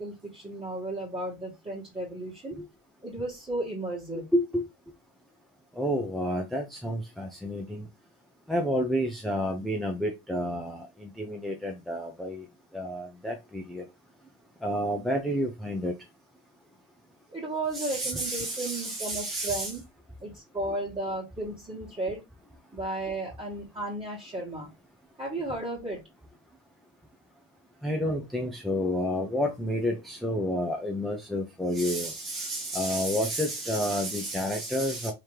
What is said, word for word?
fiction novel about the French Revolution. It was so immersive. Oh, uh, that sounds fascinating. I've always uh, been a bit uh, intimidated uh, by uh, that period. Uh, where did you find it? It was a recommendation from a friend. It's called The Crimson Thread by An- Anya Sharma. Have you heard of it? I don't think so. Uh, what made it so uh, immersive for you? Uh, was it uh, the characters or